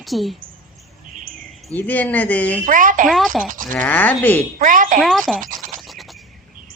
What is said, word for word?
இது என்னது? Rabbit. Rabbit. Rabbit. Rabbit.